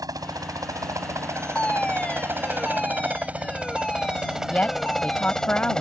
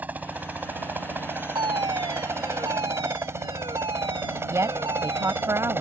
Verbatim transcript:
Yet, they talk for hours.